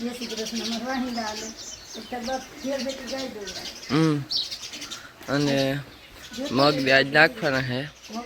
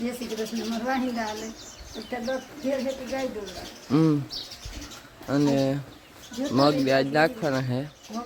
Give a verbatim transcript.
જય શ્રી કૃષ્ણ મારા વાહિંદા હાલે એટલે બસ ઘેર બેઠી ગાય દોડા હમ અને મગ भी आज નાખવાના है।